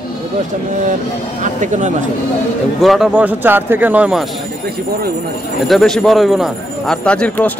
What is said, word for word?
আট থেকে নয় মাস। ঘোড়াটার বয়স হচ্ছে আট থেকে নয় মাস। এটা বেশি বড় হইব না। এটা বেশি বড় হইব না। আর তাজির ক্রস